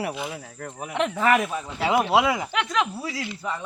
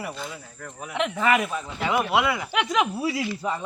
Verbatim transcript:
না বলে না, বলে না। আরে না রে পাগলা, একবার বলে না। এ তুই বুঝিলিস পাগলা।